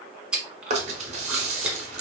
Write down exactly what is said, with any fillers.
(no speech)